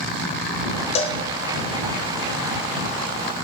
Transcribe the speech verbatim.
(no speech)